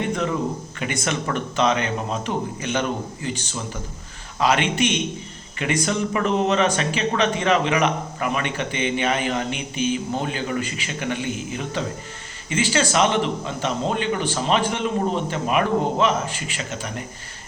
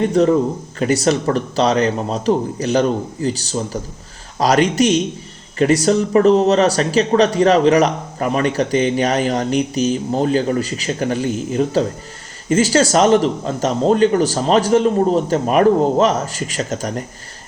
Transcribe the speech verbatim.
ದರು ಕಡಿಸಲ್ಪಡುತ್ತಾರೆ ಎಂಬ ಮಾತು ಎಲ್ಲರೂ ಯೋಚಿಸುವಂಥದ್ದು. ಆ ರೀತಿ ಕಡಿಸಲ್ಪಡುವವರ ಸಂಖ್ಯೆ ಕೂಡ ತೀರಾ ವಿರಳ. ಪ್ರಾಮಾಣಿಕತೆ, ನ್ಯಾಯ, ನೀತಿ, ಮೌಲ್ಯಗಳು ಶಿಕ್ಷಕನಲ್ಲಿ ಇರುತ್ತವೆ. ಇದಿಷ್ಟೇ ಸಾಲದು, ಅಂಥ ಮೌಲ್ಯಗಳು ಸಮಾಜದಲ್ಲೂ ಮೂಡುವಂತೆ ಮಾಡುವವ ಶಿಕ್ಷಕ ತಾನೆ.